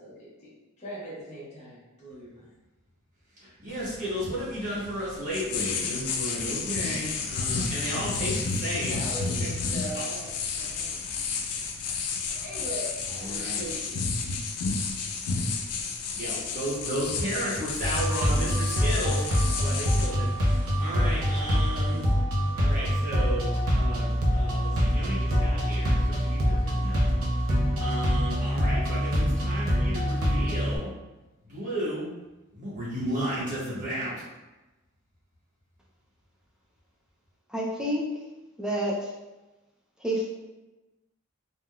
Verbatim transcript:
Okay, do, try them at the same time. Blow your mind. Yeah, Skittles, what have you done for us lately? I'm like, okay. Um, and they all taste the same. Yeah, those, those carrots were sour on Mister Skittles. That's why they killed it. Alright, um, alright, so, uh, uh, let's see, Yummy just got here, so we can Um, alright, so I guess it's time for you to reveal. Blue, what were you lying to us about? I think that taste